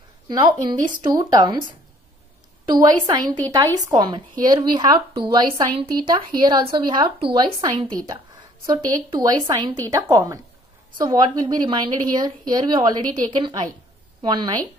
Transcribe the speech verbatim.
Now in these two terms, two i sin theta is common. Here we have two i sin theta. Here also we have two i sin theta. So take two i sin theta common. So what will be reminded here? Here we already taken I. one i